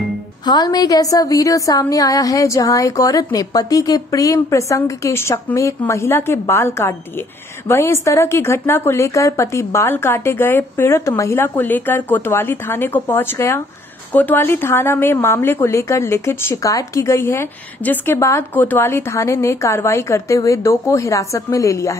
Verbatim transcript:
हाल में एक ऐसा वीडियो सामने आया है जहां एक औरत ने पति के प्रेम प्रसंग के शक में एक महिला के बाल काट दिए। वहीं इस तरह की घटना को लेकर पति बाल काटे गए पीड़ित महिला को लेकर कोतवाली थाने को पहुंच गया। कोतवाली थाना में मामले को लेकर लिखित शिकायत की गई है, जिसके बाद कोतवाली थाने ने कार्रवाई करते हुए दो को हिरासत में ले लिया है।